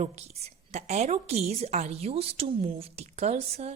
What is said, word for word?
Arrow keys. The arrow keys are used to move the cursor